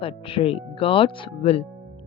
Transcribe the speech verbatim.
பற்றே. God's will.